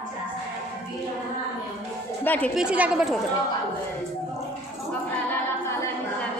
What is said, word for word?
बैठे पीछे जाके बैठो।